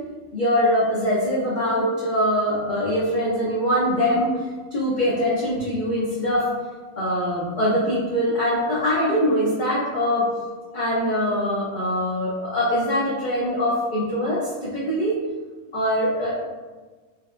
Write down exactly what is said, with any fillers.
you're uh, possessive about uh, uh, your friends, and you want them to pay attention to you instead of uh, other people. And uh, I don't know, is that uh, and uh, uh, uh, is that a trend of introverts typically, or uh,